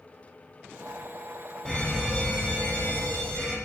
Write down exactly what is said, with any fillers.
(no speech)